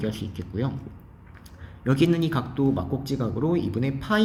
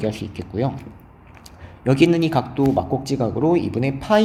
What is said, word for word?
할 수 있겠고요. 여기 있는 이 각도 막곡지각으로 이분의 파이